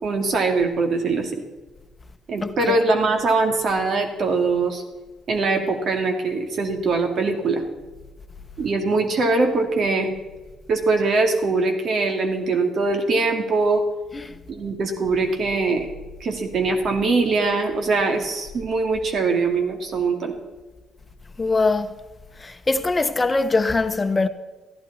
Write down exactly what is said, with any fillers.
un cyber, por decirlo así. Eh, Ok. Pero es la más avanzada de todos en la época en la que se sitúa la película. Y es muy chévere porque después ella descubre que le mintieron todo el tiempo y descubre que, que sí tenía familia. O sea, es muy, muy chévere. A mí me gustó un montón. Wow. Es con Scarlett Johansson, ¿verdad?